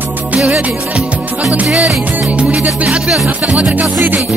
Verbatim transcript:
يا هادي خاصة النهاري وليدات بالعباس عبد القادر قصيدي